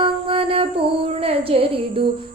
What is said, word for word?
ಅಂಗನ ಪೂರ್ಣ ಜರಿದು